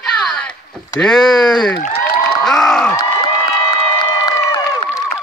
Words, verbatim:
Hey! Ah!